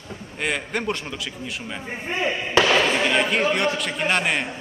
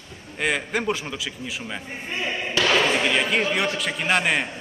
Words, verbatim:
Ε, δεν μπορούσαμε να το ξεκινήσουμε αυτή την Κυριακή, διότι ξεκινάνε